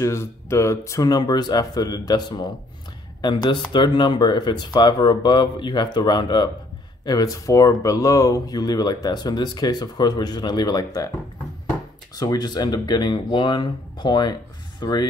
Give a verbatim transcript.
is the two numbers after the decimal. And this third number, if it's five or above, you have to round up. If it's four or below, you leave it like that. So in this case, of course, we're just gonna leave it like that. So we just end up getting one point three